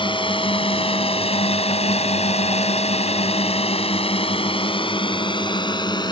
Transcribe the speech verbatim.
(no speech)